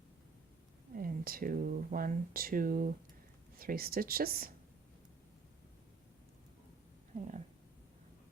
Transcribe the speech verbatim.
into one, two, three stitches. Hang on.